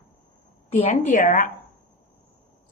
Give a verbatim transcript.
点底儿